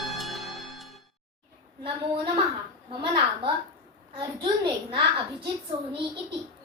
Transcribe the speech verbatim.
नमो नमः। मम नाम अर्जुन मेघना अभिजित सोहनी इति।